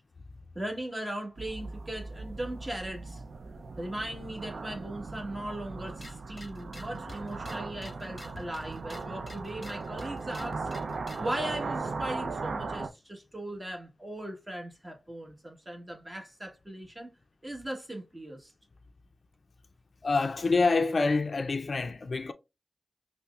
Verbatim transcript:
Running around playing cricket and dumb chariots remind me that my bones are no longer steam, but emotionally I felt alive. At work today, my colleagues asked why I was smiling so much. I just told them all friends have bones. Sometimes the best explanation is the simplest. Uh, today I felt uh, different because